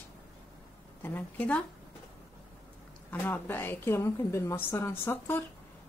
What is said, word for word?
تمام كده. هنقعد بقى كده ممكن بالمسطره نسطر